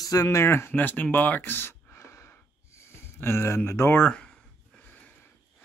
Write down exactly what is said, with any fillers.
in there, nesting box, and then the door.